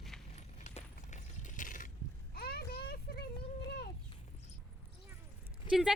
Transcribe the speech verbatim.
चिंचा